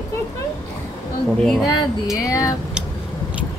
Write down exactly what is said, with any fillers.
गिरा दिए आप।